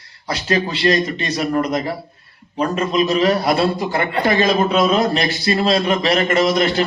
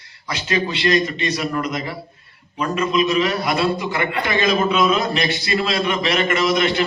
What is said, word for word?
ಅಷ್ಟೇ ಖುಷಿ ಆಯ್ತು ಟೀಸರ್ ನೋಡಿದಾಗ. ವಂಡರ್ಫುಲ್ ಗುರುವೆ, ಅದಂತೂ ಕರೆಕ್ಟ್ ಆಗಿ ಹೇಳ್ಬಿಟ್ರು ಅವರು. ನೆಕ್ಸ್ಟ್ ಸಿನಿಮಾ ಏನಾರ ಬೇರೆ ಕಡೆ ಹೋದ್ರೆ ಅಷ್ಟೇ